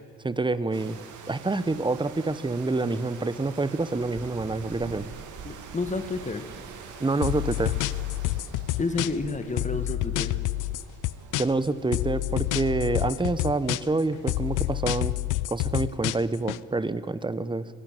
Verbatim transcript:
Siento que es muy... Ay, para que otra aplicación de la misma empresa no puede hacer lo mismo, no manda esa aplicación. ¿No usas Twitter? No, no uso Twitter. En serio, hija, yo reuso Twitter. Yo no uso Twitter porque antes usaba mucho y después como que pasaron cosas con mi cuenta y tipo perdí mi cuenta, entonces...